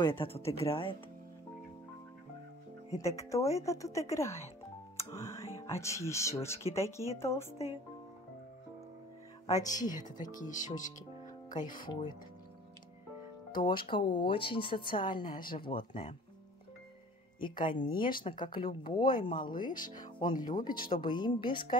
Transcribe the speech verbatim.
Кто это тут играет? Это кто это тут играет? Ой, а чьи щечки такие толстые? А чьи это такие щечки? Кайфует. Тошка очень социальное животное. И, конечно, как любой малыш, он любит, чтобы им бесконечно